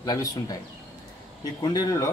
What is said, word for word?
లభిస్తుంటాయి. ఈ కుండీలలో